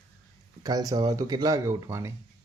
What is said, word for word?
કાલ સવાર તું કેટલા વાગે ઉઠવાની?